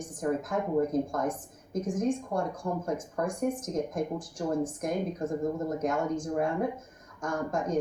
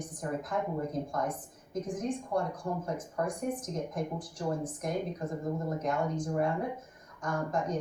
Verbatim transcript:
necessary paperwork in place, because it is quite a complex process to get people to join the scheme because of all the legalities around it. Um, but yeah,